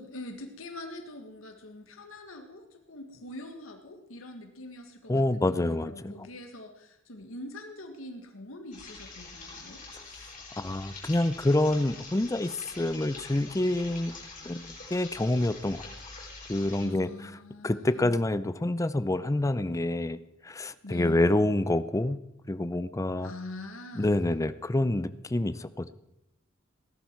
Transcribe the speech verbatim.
예, 듣기만 해도 뭔가 좀 편안하고 조금 고요하고 이런 느낌이었을 것 어 맞아요, 같은데 맞아요. 거기에서 좀 인상적인 경험이 있으셨던 건가요? 아 그냥 그런 혼자 있음을 즐기는 게 경험이었던 것 같아요. 그런 게 아. 그때까지만 해도 혼자서 뭘 한다는 게 되게 네. 외로운 거고 그리고 뭔가 아. 네네네 그런 느낌이 있었거든요.